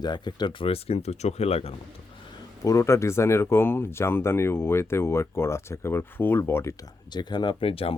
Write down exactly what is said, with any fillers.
যে এক একটা ড্রেস কিন্তু চোখে লাগার মতো। পুরোটা ডিজাইন এরকম জামদানি ওয়েতে ওয়ার্ক করা আছে, একেবারে ফুল বডিটা, যেখানে আপনি জাম